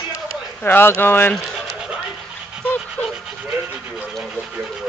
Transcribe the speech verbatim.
They're all going.